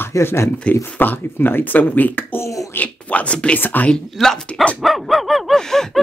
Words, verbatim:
Ireland five nights a week. Oh, it was bliss. I loved it.